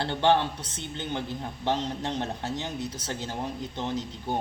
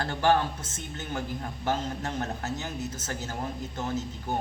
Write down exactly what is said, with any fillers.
Ano ba ang posibleng maging hakbang ng Malacanang dito sa ginawang ito ni Digong?